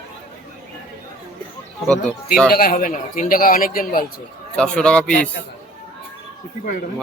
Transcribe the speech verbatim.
কত? তিন টাকায় হবে না, তিন টাকা অনেকজন বলছে। চারশো টাকা পিস।